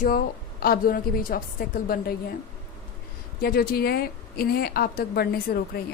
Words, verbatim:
जो आप दोनों के बीच ऑब्स्टेकल बन रही हैं या जो चीज़ें इन्हें आप तक बढ़ने से रोक रही हैं।